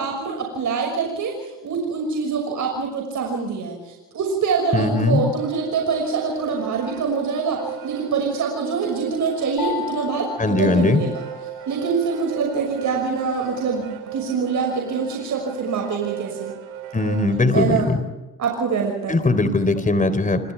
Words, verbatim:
आप अप्लाई करके उन उन चीज़ों को आपने प्रोत्साहन दिया है। उस पे अगर हुँ, आप हो हुँ। तो मुझे लगता है परीक्षा का थोड़ा भार भी कम हो जाएगा। लेकिन परीक्षा को जो है जितना चाहिए उतना भार हाँ जी, हाँ उतना ही जी। मिलेगा। लेकिन फिर मुझे लगता है कि क्या बिना मतलब किसी मूल्यांकन के हम शिक्षा को फिर मापेंगे कैसे? हुँ, हुँ। बिल्कुल, है ना? बिल्कुल। आपको क्या लगता है? बिल्कुल, बिल्कुल। देखिए मैं जो है